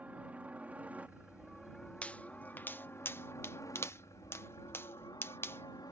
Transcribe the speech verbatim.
(no speech)